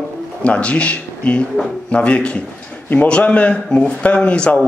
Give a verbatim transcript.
na dziś i na wieki. I możemy Mu w pełni zaufać.